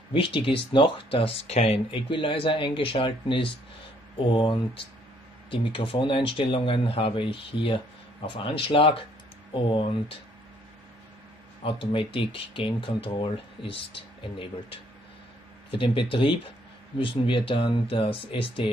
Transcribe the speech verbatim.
Wichtig ist noch, dass kein Equalizer eingeschaltet ist und die Mikrofoneinstellungen habe ich hier auf Anschlag und Automatic Gain Control ist enabled. Für den Betrieb müssen wir dann das S D